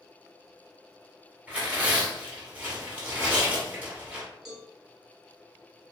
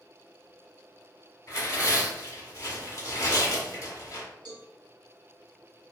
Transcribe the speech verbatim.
(no speech)